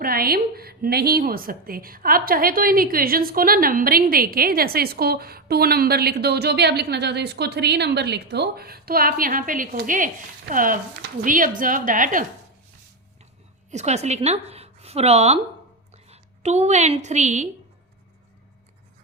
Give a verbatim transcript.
Prime नहीं हो सकते। आप चाहे तो इन इक्वेशंस को ना नंबरिंग देके, जैसे इसको टू नंबर लिख दो, जो भी आप लिखना चाहते हो, इसको थ्री नंबर लिख दो, तो आप यहाँ पे लिखोगे वी ऑब्जर्व दैट, इसको ऐसे लिखना, फ्रॉम टू एंड थ्री